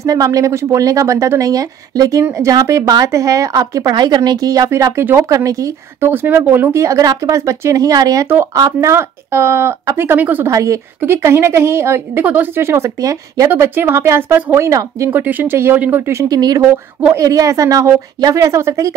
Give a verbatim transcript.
personal मामले में कुछ बोलने का बनता तो नहीं है, लेकिन जहाँ पे बात है आपकी पढ़ाई करने की या फिर आपके जॉब करने की, तो उसमें मैं बोलूँ कि अगर आपके पास बच्चे नहीं आ रहे हैं तो आप ना अपनी कमी को सुधारिए, क्योंकि कहीं ना कहीं देखो दो सिचुएशन हो सकती हैं, या तो बच्चे वहाँ पे आसपास हो ही ना जिनको ट्यूशन चाहिए और जिनको ट्यूशन की नीड हो, वो एरिया ऐसा ना हो, या फिर ऐसा हो सकता है कि